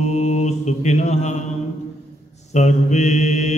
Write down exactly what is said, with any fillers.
सुखिनः सर्वे।